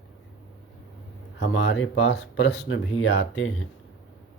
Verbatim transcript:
हमारे पास प्रश्न भी आते हैं